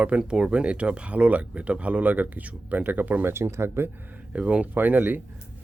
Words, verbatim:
Pant পরবেন এটা ভালো লাগবে, এটা ভালো লাগার কিছু, প্যান্টের কাপড় ম্যাচিং থাকবে। এবং ফাইনালি